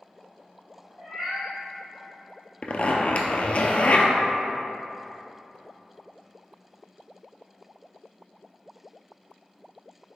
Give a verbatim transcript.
(no speech)